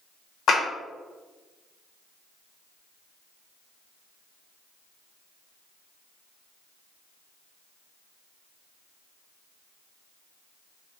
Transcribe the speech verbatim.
(no speech)